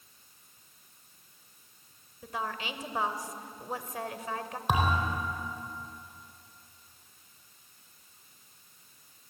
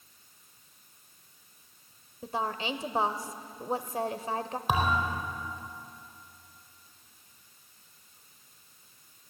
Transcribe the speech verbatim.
The Thar ain't a boss, but what said if I'd got...